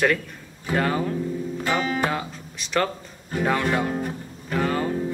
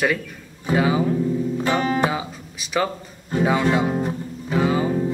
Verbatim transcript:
sorry down up down stop down down down